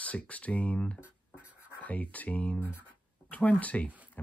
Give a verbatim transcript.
sixteen, eighteen, twenty.